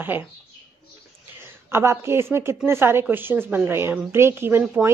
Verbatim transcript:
है। अब आपके इसमें कितने सारे क्वेश्चंस बन रहे हैं। Break even point